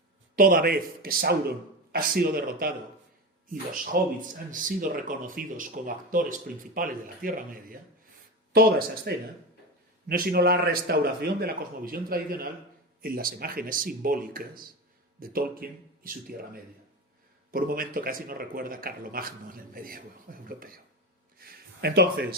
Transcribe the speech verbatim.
Toda vez que Sauron ha sido derrotado y los hobbits han sido reconocidos como actores principales de la Tierra Media, toda esa escena no es sino la restauración de la cosmovisión tradicional en las imágenes simbólicas de Tolkien y su Tierra Media. Por un momento casi nos recuerda a Carlomagno en el medievo europeo. Entonces,